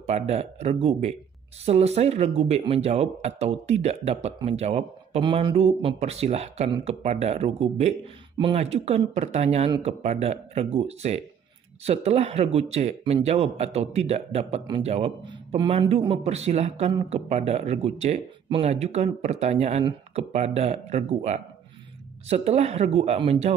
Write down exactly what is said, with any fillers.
pada regu B. Selesai regu B menjawab atau tidak dapat menjawab, pemandu mempersilahkan kepada regu B mengajukan pertanyaan kepada regu C. Setelah regu C menjawab atau tidak dapat menjawab, pemandu mempersilahkan kepada regu C mengajukan pertanyaan kepada regu A. Setelah regu A menjawab